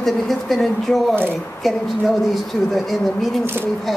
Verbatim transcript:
that it has been a joy getting to know these two the, in the meetings that we've had.